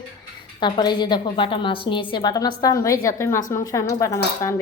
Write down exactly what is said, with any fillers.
তারপরে এই যে দেখো বাটা মাছ নিয়েছে, বাটা মাছ তো আনবোই, যতই মাছ মাংস আনো বাটা মাছ তো আনবে।